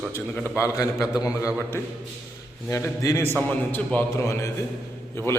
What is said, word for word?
ఎందుకంటే బాల్కనీ పెద్దగా ఉంది కాబట్టి ఎందుకంటే దీనికి సంబంధించి బాత్రూమ్ అనేది ఇవ్వలేదు.